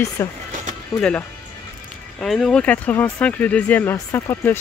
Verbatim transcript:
Ouh là là. un euro quatre-vingt-cinq le deuxième à cinquante-neuf